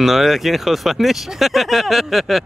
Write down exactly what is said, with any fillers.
No, aquí en Hot Spanish.